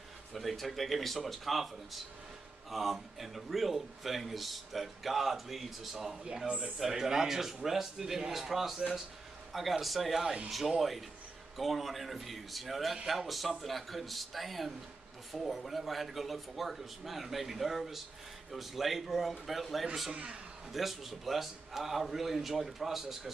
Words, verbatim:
But they, took, they gave me so much confidence. Um, and the real thing is that God leads us all. Yes. You know, that, that, that I just rested in yes. this process. I got to say, I enjoyed going on interviews. You know, that, that was something I couldn't stand before. Whenever I had to go look for work, it was, man, it made me nervous. It was labor, laborsome. This was a blessing. I, I really enjoyed the process because